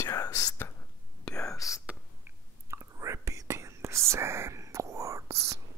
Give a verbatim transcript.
just just repeating the same words.